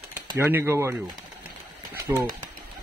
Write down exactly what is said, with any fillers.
Я не говорю, что